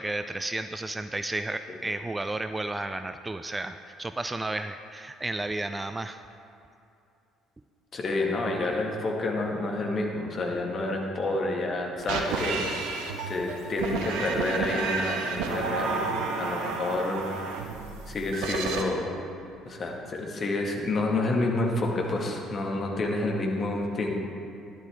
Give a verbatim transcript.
que de trescientos sesenta y seis eh, jugadores vuelvas a ganar tú. O sea, eso pasa una vez en la vida nada más. Sí, no, y ya el enfoque no, no es el mismo. O sea, ya no eres pobre, ya sabes que te tienes que perder ahí en la, a lo mejor sigue siendo, o sea, sigue, no, no es el mismo enfoque, pues no, no tienes el mismo instinto.